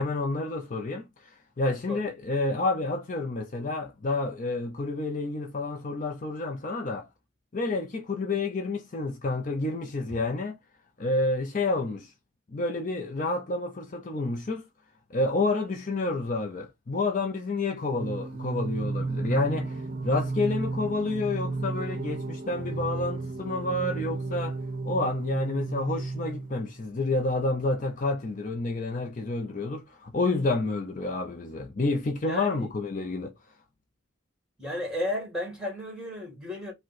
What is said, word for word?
Hemen onları da sorayım. Ya şimdi Sor. e, abi atıyorum mesela daha e, kulübeyle ilgili falan sorular soracağım sana da. Velev ki kulübeye girmişsiniz kanka, girmişiz yani. E, şey olmuş. Böyle bir rahatlama fırsatı bulmuşuz. E, o ara düşünüyoruz abi. Bu adam bizi niye kovalıyor, kovalıyor olabilir? Yani rastgele mi kovalıyor, yoksa böyle geçmişten bir bağlantısı mı var, yoksa o an yani mesela hoşuna gitmemişizdir ya da adam zaten katildir, önüne gelen herkesi öldürüyordur. O yüzden mi öldürüyor abi bizi? Bir fikrin var mı bu Yani konuyla ilgili? yani eğer ben kendime güveniyorum, güveniyorum